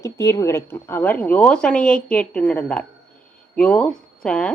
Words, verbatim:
தீர்வு கிடைக்கும். அவர் யோசனையை கேட்டு நடந்தார். யோச